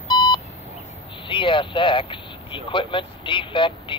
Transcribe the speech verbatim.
C S X, equipment defect detected.